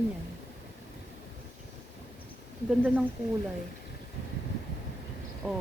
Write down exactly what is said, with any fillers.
Yan. Ganda ng kulay.